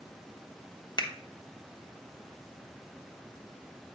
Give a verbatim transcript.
(no speech)